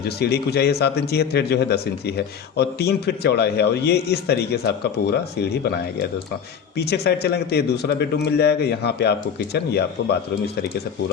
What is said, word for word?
जो सीढ़ी की ऊंचाई है सात इंची है, थ्रेड जो है दस इंची है और तीन फीट चौड़ाई है। और ये इस तरीके से आपका पूरा सीढ़ी बनाया गया है दोस्तों। पीछे की साइड चलेंगे तो ये दूसरा बेडरूम मिल जाएगा। यहाँ पे आपको किचन, ये आपको बाथरूम, इस तरीके से पूरा